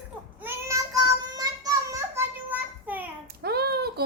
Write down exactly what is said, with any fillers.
맨날 엄마 엄마까지 왔어요. 어,